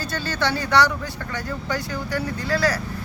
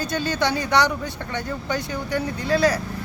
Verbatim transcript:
त्यांनी दहा रुपये शेकडाचे पैसे त्यांनी दिलेले